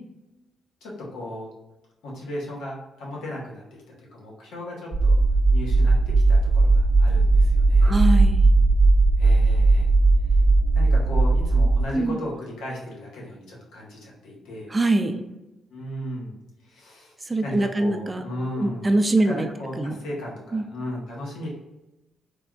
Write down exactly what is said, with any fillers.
ちょっとこう、モチベーションが保てなくなってきたというか、目標がちょっと見失ってきたところがあるんですよね。はい。ええええええ。何かこう、いつも同じこうん。とを繰り返しているだけのようにちょっと感じちゃっていて、はい。うーん、それで何かなかなか、ううん、ん、楽しめなんかこう達ないっていうか、成感とか、うん。うん、楽しみ